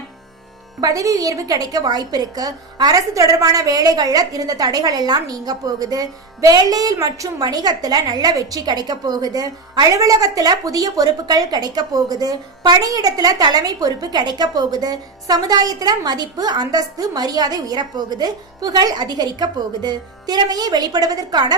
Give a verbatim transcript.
பதவி உயர்வு கிடைக்க வாய்ப்பு இருக்கு. அரசு தொடர்பான வேலைகள்ல இருந்த தடைகள் எல்லாம் நீங்க போகுது. வேலையில் மற்றும் வணிகத்துல நல்ல வெற்றி கிடைக்க போகுது. அலுவலகத்துல புதிய பொறுப்புகள் கிடைக்க போகுது. பணியிடத்துல தலைமை பொறுப்பு கிடைக்க போகுது. சமுதாயத்துல மதிப்பு, அந்தஸ்து, மரியாதை உயரப்போகுது. புகழ் அதிகரிக்க போகுது. திறமையை வெளிப்படுவதற்கான